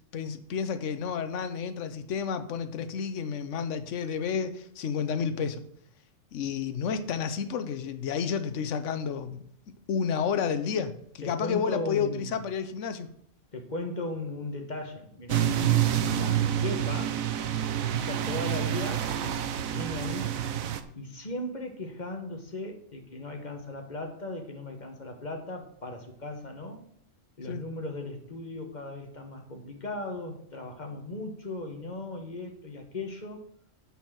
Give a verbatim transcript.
piensa que no, Hernán entra al sistema, pone tres clics y me manda, che, debe cincuenta mil pesos. Y no es tan así porque de ahí yo te estoy sacando una hora del día, que te capaz que vos la podías utilizar para ir al gimnasio. Te cuento un, un detalle. Mira, la jefa, toda la vida, y siempre quejándose de que no alcanza la plata, de que no me alcanza la plata, para su casa, ¿no? Los sí. números del estudio cada vez están más complicados, trabajamos mucho y no, y esto y aquello.